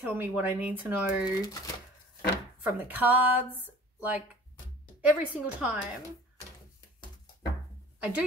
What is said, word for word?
tell me what I need to know from the cards. Like, every single time I do